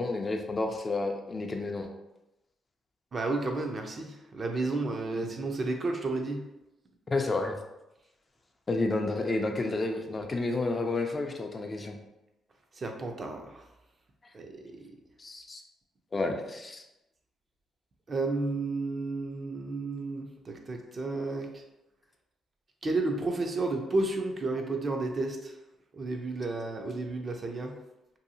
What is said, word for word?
Les Gryffondors, c'est euh, une équipe maison. Bah oui, quand même, merci. La maison, euh, sinon c'est l'école, je t'aurais dit. Ouais, c'est vrai. Et dans, et dans quelle, dra- dans quelle maison est Drago Malfoy? Je te retourne la question. Serpentard. Et- Voilà. Euh, Tac, tac, tac. Quel est le professeur de potions que Harry Potter déteste au début de la, au début de la saga?